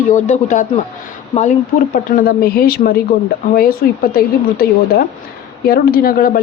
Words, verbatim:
ಯೋಧ ಹುತಾತ್ಮ ಮಾಲಿಂಗ್ಪುರ್ ಪಟ್ಟಣದ ಮಹೇಶ್ ಮರಿಗೊಂಡ್, ವಯಸ್ಸು ಇಪ್ಪತ್ತೈದು, ಮೃತ ಯೋಧ. ಎರಡು ದಿನಗಳ ಬಳಿಕ